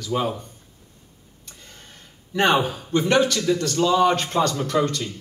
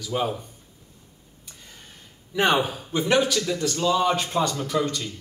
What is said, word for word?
as well. Now, we've noted that there's large plasma protein.